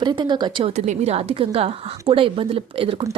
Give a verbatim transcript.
విపరీతంగా ఖర్చు అవుతుంది, మీరు ఆర్థికంగా కూడా ఇబ్బందులు ఎదుర్కొంటారు.